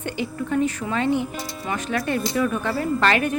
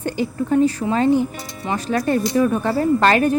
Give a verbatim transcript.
একটুখানি সময় নিয়ে মশলাটা এর ভিতরে ঢোকাবেন। বাইরে